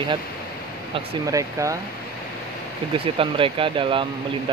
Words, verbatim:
Lihat aksi mereka, kegesitan mereka dalam melintasi